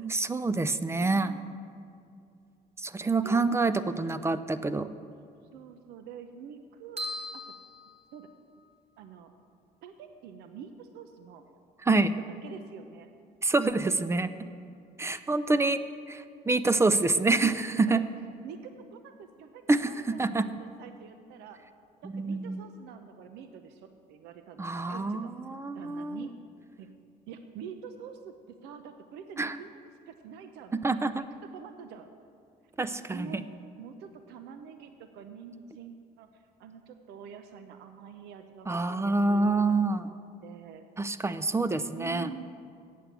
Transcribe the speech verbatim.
そうですね。それは考えたことなかったけど。そうそう。で、肉、あと、そうだ、あの、スパゲッティのミートソースもはい。肉だけですよね。そうですね。本当にミートソースですね。肉とトマトしか入ってないのにって最初言ったら、だってミートソースなんだからミートでしょって言われたんですよね、うちのあ旦那に。で、いや、ミートソースってさ、だってこれじゃ肉しかしないじゃん。肉とトマトじゃん。あ、確かもに。う、もうちょっと玉ねぎとか人参の、あの、ちょっとお野菜の甘い味が増してるといいなと思っあて。あ、確かにそうですね。